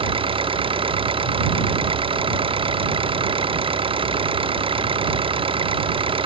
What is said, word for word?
(no speech)